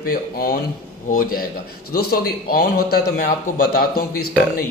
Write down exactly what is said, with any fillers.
पे ऑन हो जाएगा। तो दोस्तों अगर ऑन होता है तो मैं आपको बताता हूँ कि इसको हमने